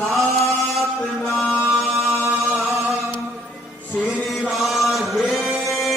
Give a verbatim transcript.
Satnam Sri Waheguru.